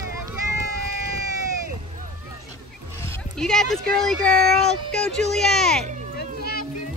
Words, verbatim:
You got this, girly girl. Go, Juliet.